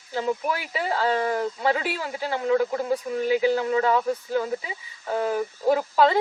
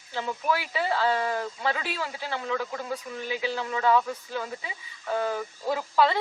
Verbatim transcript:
நம்ம போயிட்டு மறுபடியும் வந்துட்டு நம்மளோட குடும்ப சூழ்நிலைகள், நம்மளோட ஆஃபீஸில் வந்துட்டு ஒரு பதினஞ்சு